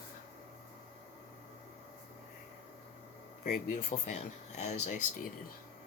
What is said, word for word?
Very beautiful fan, as I stated.